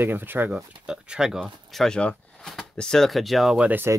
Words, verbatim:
Digging for treasure, uh, treasure, treasure. The silica gel where they say